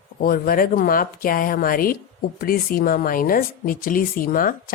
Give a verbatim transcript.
और वर्ग माप क्या है हमारी ऊपरी सीमा माइनस निचली सीमा